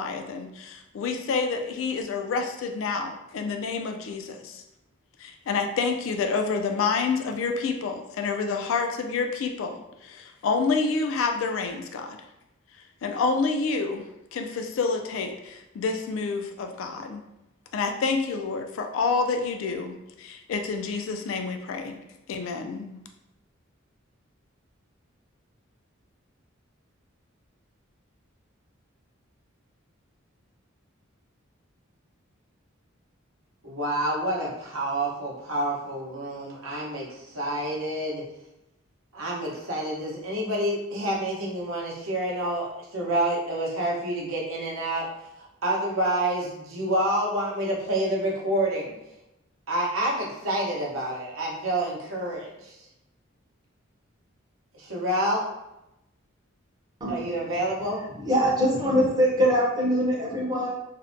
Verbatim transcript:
Leviathan. We say that he is arrested now in the name of Jesus. And I thank you that over the minds of your people and over the hearts of your people, only you have the reins, God. And only you can facilitate this move of God. And I thank you, Lord, for all that you do. It's in Jesus' name we pray. Amen. Wow, what a powerful, powerful room. I'm excited. I'm excited. Does anybody have anything you want to share? I know, Sherelle, it was hard for you to get in and out. Otherwise, do you all want me to play the recording? I, I'm excited about it. I feel encouraged. Sherelle, are you available? Yeah, I just want to say good afternoon to everyone.